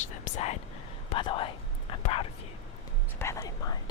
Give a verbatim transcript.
them said, "By the way, I'm proud of you, so bear that in mind."